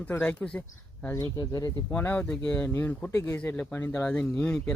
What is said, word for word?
રાખ્યું છે આજે કે ઘરેથી ફોન આવ્યો હતો કે નીણ ખૂટી ગઈ છે એટલે પાણી તળા જઈને નીણ